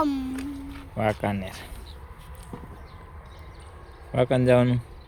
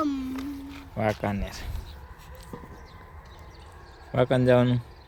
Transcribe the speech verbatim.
વાંકાનેર વાંકાને જવાનું